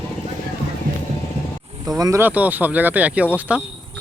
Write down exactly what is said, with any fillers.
তো বন্ধুরা, তো সব জায়গাতে একই অবস্থা।